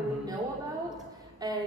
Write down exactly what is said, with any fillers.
we know about, and